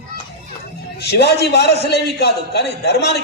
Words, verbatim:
శివాజీ వారసులేవి కాదు, కానీ ధర్మానికి